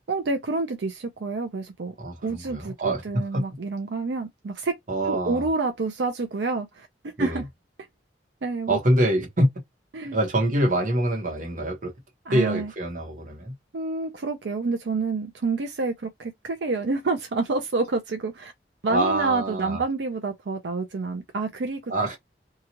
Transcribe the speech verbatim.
어 네. 그런 데도 있을 거예요. 그래서 뭐 아 그런가요? 아. 우즈부두등 막 이런 거 하면 막 색 아. 오로라도 쏴 주고요. 네. 네 어 뭐 근데 이게 아 전기를 많이 먹는 거 아닌가요? 그렇게 디테일하게 아. 구현하고 그러면? 음 그러게요. 근데 저는 전기세에 그렇게 크게 연연하지 않았어 가지고 많이 나와도 아. 난방비보다 더 나오진 않 아 그리고 아.